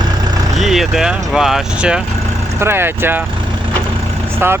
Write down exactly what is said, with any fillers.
Їде важче. Третя. Став